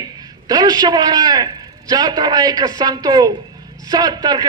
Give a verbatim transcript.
धनुष्यबाण आहे. जाताना एकच सांगतो, सात तारखे